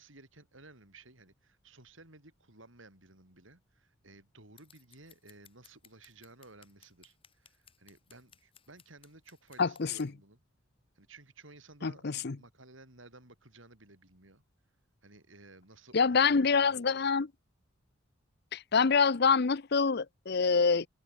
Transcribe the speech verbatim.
gereken en önemli bir şey, hani sosyal medyayı kullanmayan birinin bile e, doğru bilgiye e, nasıl ulaşacağını öğrenmesidir. Hani ben ben kendimde çok faydasını Haklısın. gördüm bunun. Hani çünkü çoğu insan daha Haklısın. makalelerin nereden bakılacağını bile bilmiyor. Hani e, nasıl Ya ben biraz okuyacağını. daha ben biraz daha nasıl e,